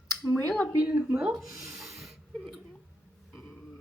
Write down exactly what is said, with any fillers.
Мило, пілінг мило.